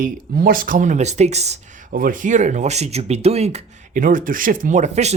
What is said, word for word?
the most common mistakes over here and what should you be doing in order to shift more efficiently